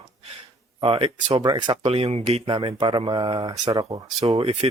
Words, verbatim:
uh, sobrang eksakto lang yung gate namin para masara ko. So if it